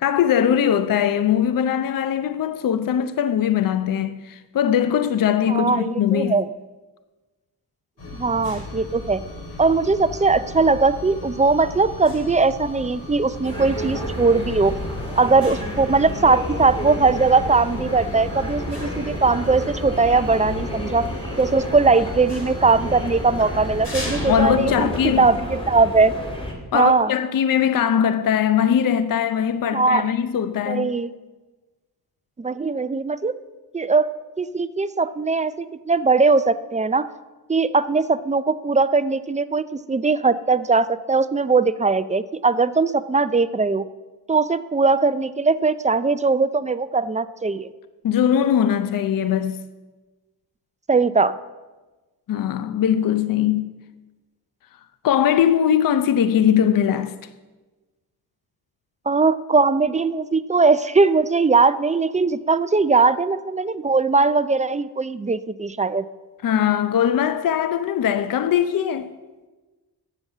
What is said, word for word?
काफी जरूरी होता है। ये मूवी बनाने वाले भी बहुत सोच समझ कर मूवी बनाते हैं। बहुत दिल को छू जाती है कुछ हाँ कुछ ये तो मूवीज। है। हाँ ये तो है। और मुझे सबसे अच्छा लगा कि वो मतलब कभी भी ऐसा नहीं है कि उसने कोई चीज छोड़ दी हो। अगर उसको मतलब साथ ही साथ वो हर जगह काम भी करता है, कभी उसने किसी भी काम को ऐसे छोटा या बड़ा नहीं समझा। जैसे उसको लाइब्रेरी में काम करने का मौका मिला तो उसने और सोचा वो नहीं, वो तो चक्की किताब ही किताब है। और वो हाँ चक्की में भी काम करता है, वहीं रहता है, वहीं पढ़ता हाँ। है, वहीं सोता है। वही वही वही मतलब कि, अ, किसी के सपने ऐसे कितने बड़े हो सकते हैं ना, कि अपने सपनों को पूरा करने के लिए कोई किसी भी हद तक जा सकता है। उसमें वो दिखाया गया है कि अगर तुम सपना देख रहे हो तो उसे पूरा करने के लिए फिर चाहे जो हो तुम्हें वो करना चाहिए। जुनून होना चाहिए बस। सही था। हाँ बिल्कुल सही। कॉमेडी मूवी कौन सी देखी थी तुमने लास्ट? कॉमेडी मूवी तो ऐसे मुझे याद नहीं, लेकिन जितना मुझे याद है मतलब मैंने गोलमाल वगैरह ही कोई देखी थी शायद। हाँ गोलमाल से आया तुमने वेलकम देखी है?